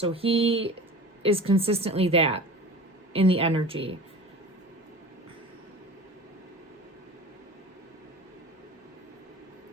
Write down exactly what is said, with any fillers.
So he is consistently that in the energy.